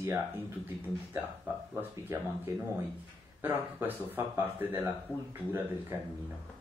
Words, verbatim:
sia in tutti i punti tappa, lo auspichiamo anche noi, però anche questo fa parte della cultura del cammino.